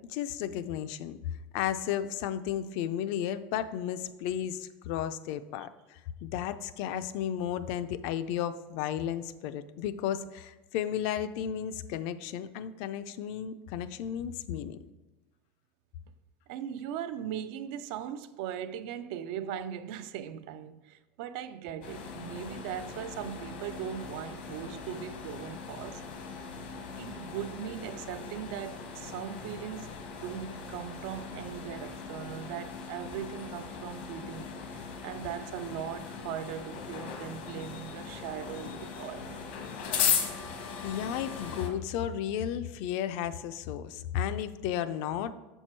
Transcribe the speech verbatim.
which is recognition, as if something familiar but misplaced crossed their path. That scares me more than the idea of violent spirit because familiarity means connection and connection mean connection means meaning. And you are making this sounds poetic and terrifying at the same time. But I get it. Maybe that's why some people don't want ghosts to be proven false. It would mean accepting that some feelings don't come from anywhere external, that everything comes from within. And that's a lot harder to hear than blaming a shadow on the wall. Yeah, if goods are real, fear has a source, and if they are not,